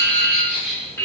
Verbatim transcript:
(no speech)